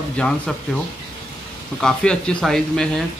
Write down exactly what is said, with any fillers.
जान सकते हो। तो काफ़ी अच्छे साइज़ में है।